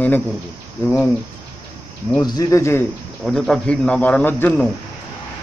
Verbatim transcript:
মেনে করব এবং মসজিদে যে অযথা ভিড় না বাড়ানোর জন্য